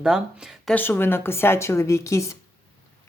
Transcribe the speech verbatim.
Да? Те, що ви накосячили в якійсь